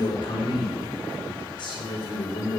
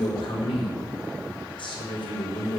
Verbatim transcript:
will come in. Some of you will